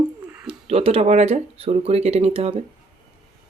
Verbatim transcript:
যতটা পারা যায় সরু করে কেটে নিতে হবে।